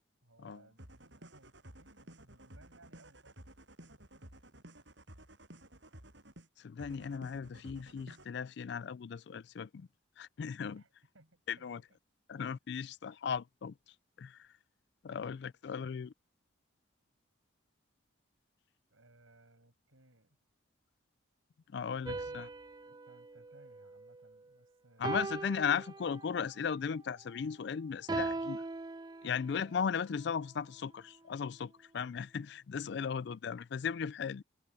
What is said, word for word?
هو اه. باين يعني قوي. صدقني انا ما عارف، ده في في اختلاف يعني على ابو، ده سؤال سيبك منه. لانه مت- انا ما فيش صحة طب. اقول لك سؤال غير. آه، اوكي. اقول لك استنى. انت انت تايه عامة بس عمال آه، صدقني انا عارف الكوره كوره اسئله قدامي بتاع سبعين سؤال، اسئله عجيبه. يعني بيقول لك ما هو النبات اللي يستخدم في صناعه السكر، قصب السكر، فاهم يعني؟ ده سؤال اهو ده قدامي، فسيبني في حالي.